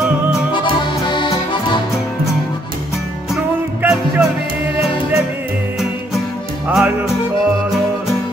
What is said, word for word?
Nunca se olviden de mí, al solo